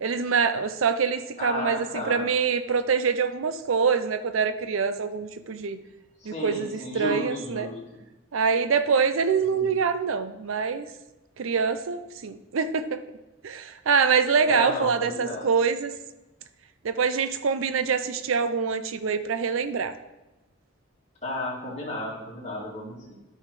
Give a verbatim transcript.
Eles, ma- só que eles ficavam mais Ah, assim pra tá. me proteger de algumas coisas, né? Quando eu era criança, algum tipo de, de Sim, coisas sim, estranhas, justo, né? justo. Aí depois eles não ligaram, não. Mas criança, sim. Ah, mas É, legal falar não, pois dessas é. coisas. Depois a gente combina de assistir algum antigo aí pra relembrar. Ah, combinado, combinado, vamos sim.